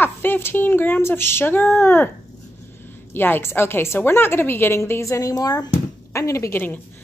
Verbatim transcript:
fifteen grams of sugar. Yikes. Okay, so we're not going to be getting these anymore. I'm going to be getting